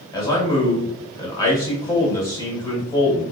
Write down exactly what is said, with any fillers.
As I moved, an icy coldness seemed to enfold me.